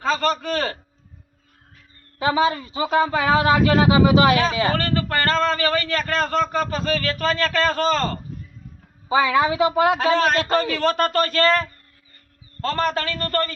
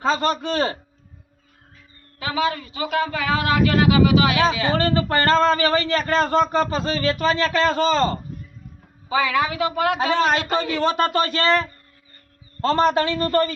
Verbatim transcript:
ખાસો કે તમારે છોકરા પહેણાવ રાખજો ને તમે તો છોડીને તો પહેણાવા વેવાઈ નીકળ્યા છો કે પછી વેચવા નીકળ્યા છો પહેણાવી તો પડે તો બીવો થતો છે હોમા તણી નું તો